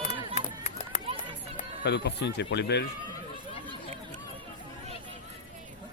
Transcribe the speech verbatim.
Pas d'opportunité pour les Belges.